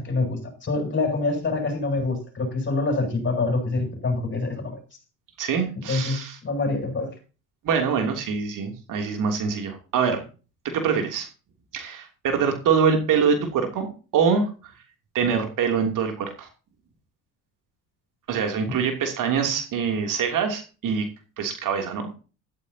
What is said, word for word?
que me gusta. So, la comida chatarra casi no me gusta. Creo que solo la salchipapa, lo que es el hamburguesa, eso no me gusta. ¿Sí? Entonces, no varía para ver. Bueno, bueno, sí, sí, sí. Ahí sí es más sencillo. A ver, ¿tú qué prefieres? ¿Perder todo el pelo de tu cuerpo o tener pelo en todo el cuerpo? O sea, eso incluye pestañas, eh, cejas y pues cabeza, ¿no?